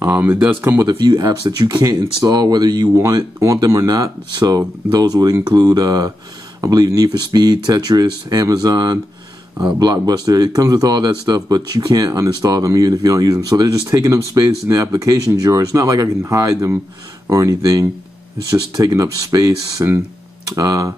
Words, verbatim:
Um, it does come with a few apps that you can't install whether you want it, want them or not. So those would include, uh, I believe, Need for Speed, Tetris, Amazon, uh, Blockbuster. It comes with all that stuff, but you can't uninstall them even if you don't use them. So they're just taking up space in the application drawer. It's not like I can hide them or anything. It's just taking up space, and uh,